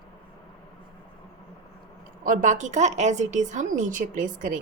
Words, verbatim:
और बाकी का एज इट इज़ हम नीचे प्लेस करेंगे।